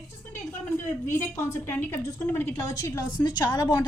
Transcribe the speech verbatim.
చూసుకుంటే ఇది కూడా మనకి వీనెక్ కాన్సెప్ట్ అండి. ఇక్కడ చూసుకుంటే మనకి ఇట్లా వచ్చి ఇట్లా వస్తుంది, చాలా బాగుంటుంది.